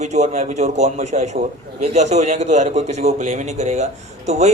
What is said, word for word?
भी चोर मैं भी चोर, कौन मशा शोर, जैसे हो जाएंगे तो सारे कोई किसी को ब्लेम ही नहीं करेगा। तो वही